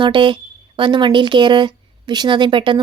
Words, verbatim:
നോട്ടെ, വന്ന് വണ്ടിയിൽ കയറ്. വിശ്വനാഥൻ പെട്ടെന്ന്